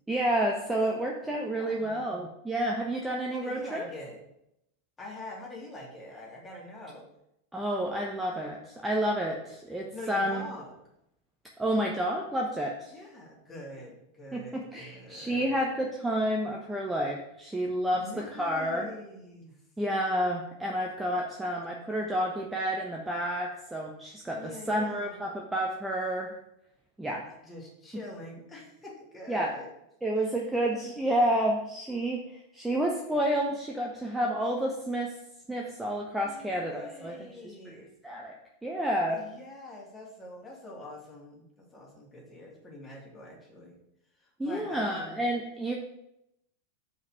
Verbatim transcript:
Yeah, so it worked out really well. Yeah, have you done any How did he road like trips? it? I have. How did he like it? I, I gotta know. Oh, I love it. I love it. No, It's your um dog. oh, my dog loved it. Yeah, good, good, She good. had the time of her life. She loves the car. Nice. Yeah, and I've got um I put her doggy bed in the back, so she's got the Yeah, yeah. sunroof up above her. Yeah. Just chilling. Yeah. Good. It was a good, yeah, she she was spoiled. She got to have all the Smiths sniffs all across Canada, so I think she's pretty Right. ecstatic. Yeah. Yes, that's so that's so awesome. That's awesome. Good to hear. It's pretty magical actually. But Yeah, um and you